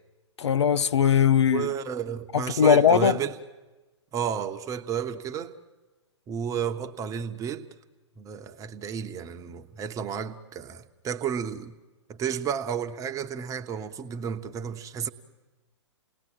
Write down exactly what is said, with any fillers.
خلاص و... ومع وحط كله شوية على بعضه. توابل. اه وشوية توابل كده، وحط عليه البيض. آه، هتدعيلي يعني انه هيطلع معاك، آه، تاكل هتشبع اول حاجة. تاني حاجة تبقى مبسوط جدا وانت بتاكل، مش هتحس